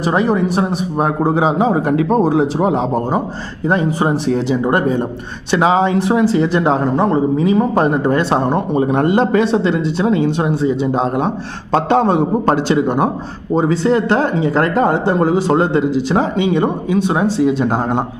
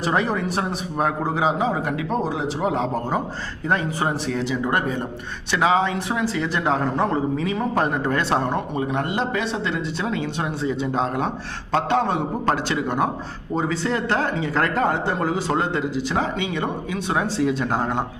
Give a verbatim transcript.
லட்ச ரூபாய்க்கு ஒரு இன்சூரன்ஸ் கொடுக்குறாருன்னா அவர் கண்டிப்பாக ஒரு லட்ச ரூபா லாபம் வரும். இதுதான் இன்சூரன்ஸ் ஏஜென்ட்டோட வேலை. சரி, நான் இன்சூரன்ஸ் ஏஜென்ட் ஆகணும்னா உங்களுக்கு மினிமம் பதினெட்டு வயசு ஆகணும். உங்களுக்கு நல்லா பேச தெரிஞ்சிச்சுன்னா நீங்கள் இன்சூரன்ஸ் ஏஜென்ட் ஆகலாம். பத்தாம் வகுப்பு படிச்சிருக்கணும். ஒரு விஷயத்தை நீங்கள் கரெக்டாக அடுத்தவங்களுக்கு சொல்ல தெரிஞ்சிச்சுன்னா நீங்களும் இன்சூரன்ஸ் ஏஜென்ட் ஆகலாம்.